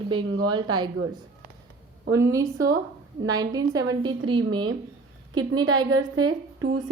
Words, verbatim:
Bengal tigers. उन्नीस सौ nineteen seventy three में कितनी टाइगर्स थे? टू